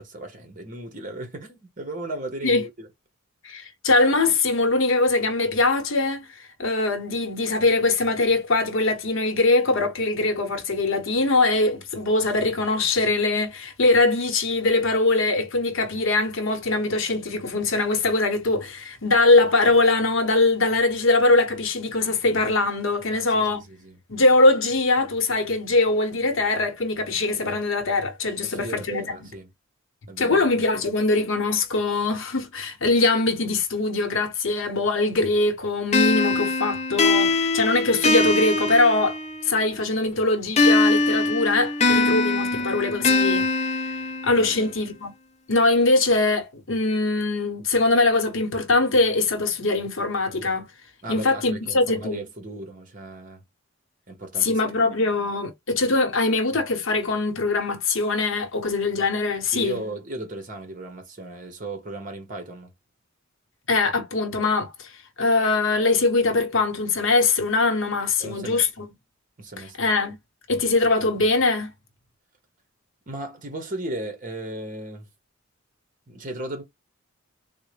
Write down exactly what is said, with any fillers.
sto facendo? È inutile, è proprio una materia Sì. inutile. Cioè, al massimo, l'unica cosa che a me piace eh, di, di sapere queste materie qua, tipo il latino e il greco, però più il greco forse che il latino, è boh, saper riconoscere le, le radici delle parole e quindi capire anche molto in ambito scientifico funziona questa cosa che tu dalla parola, no, dal- dalla radice della parola capisci di cosa stai parlando. Che ne Sì, sì, so, sì, sì. geologia, tu sai che geo vuol dire terra e quindi capisci che stai parlando della terra, cioè giusto per Della farti un terra, esempio. sì, è Cioè, quello vero. mi piace quando riconosco gli ambiti di studio, grazie, boh, al greco, un minimo che ho fatto. Cioè, non è che ho studiato greco, però, sai, facendo mitologia, letteratura, eh, ti ritrovi molte parole così allo scientifico. No, invece, mh, secondo me la cosa più importante è stata studiare informatica. Ah, beh, Infatti, anche non perché so se informatica è tu... il futuro, cioè è Sì, ma importantissimo. proprio... Cioè, tu hai mai avuto a che fare con programmazione o cose del genere? Sì, Sì. io, io ho dato l'esame di programmazione, so programmare in Python. Eh, appunto, ma eh, l'hai seguita per quanto? Un semestre, un anno È un massimo, semestre. giusto? Un semestre. Eh, e ti sei trovato bene? Ma ti posso dire, eh, cioè, hai trovato